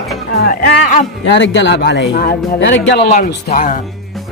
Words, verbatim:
يا عم يا رجال عيب علي يا رجال الله المستعان.